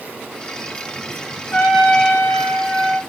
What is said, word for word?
(no speech)